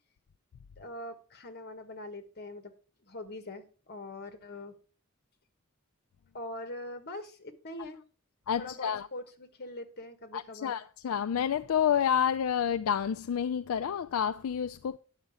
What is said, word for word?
अ, खाना-वाना बना लेते हैं मतलब हॉबीज़ है और और बस इतना ही है। थोड़ा अच्छा बहुत स्पोर्ट्स भी खेल लेते हैं अच्छा कभी-कभार। अच्छा, मैंने तो यार डांस में ही करा काफी उसको,